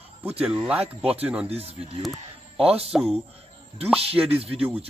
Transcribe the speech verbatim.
put a like button on this video. Also, do share this video with your